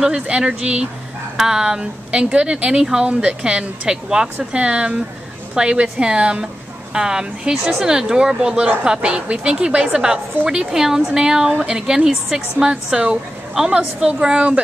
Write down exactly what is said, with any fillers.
his energy, um, and good in any home that can take walks with him, play with him. Um, he's just an adorable little puppy. We think he weighs about forty pounds now, and again, he's six months, so almost full grown, but